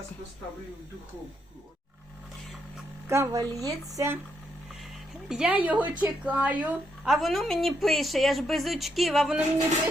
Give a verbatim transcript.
Поставлю в духовку. Кава лється. Я його чекаю, а воно мені пише, я ж без очків, а воно мені пише.